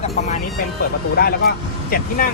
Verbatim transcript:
ประมาณนี้เป็นเปิดประตูได้แล้วก็เจ็ดที่นั่ง